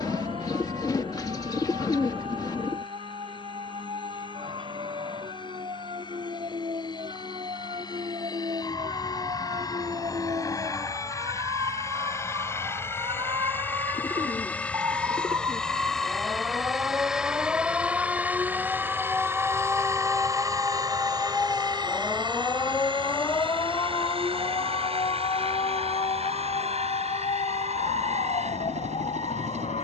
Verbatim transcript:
(no speech)